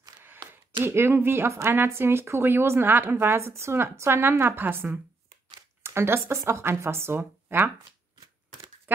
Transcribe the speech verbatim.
die irgendwie auf einer ziemlich kuriosen Art und Weise zu, zueinander passen. Und das ist auch einfach so, ja.